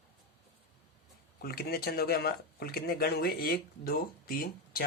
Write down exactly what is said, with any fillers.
कुल कितने छंद हो गए? कुल कितने गण हुए? एक, दो, तीन, चार।